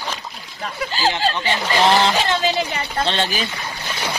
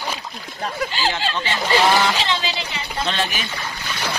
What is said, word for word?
Oke, uh, sekali lagi